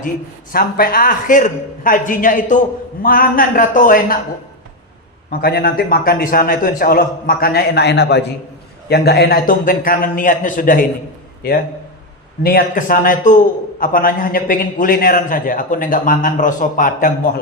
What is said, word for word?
haji sampai akhir hajinya itu mangan rato enak, Bu. Makanya nanti makan di sana itu insya Allah makannya enak-enak, Pak Haji. Yang nggak enak itu mungkin karena niatnya sudah ini, ya. Niat ke sana itu apa namanya hanya pengen kulineran saja. Aku nggak mangan rasa Padang moh